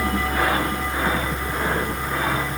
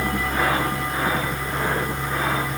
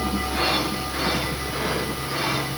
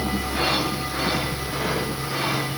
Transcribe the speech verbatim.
(no speech)